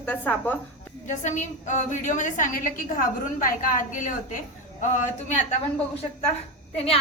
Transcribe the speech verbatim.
साप. जसं मी व्हिडिओ मध्ये सांगितलं की घाबरून बायका आत गेले होते, तुम्ही आता पण बघू शकता त्यांनी